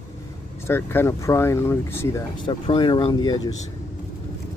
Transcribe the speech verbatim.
Start kind of prying. I don't know if you can see that. Start prying around the edges.